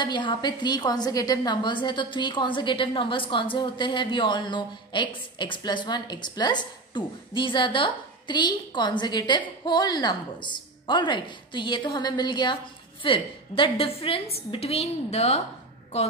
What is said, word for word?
अब यहाँ पे थ्री कॉन्सेक्यूटिव नंबर्स है, तो थ्री कॉन्सेक्यूटिव नंबर्स कौन से होते हैं? We all know x, x plus one, x plus two, these are the three consecutive whole numbers. All right, तो ये तो हमें मिल गया। फिर द डिफरेंस बिटवीन द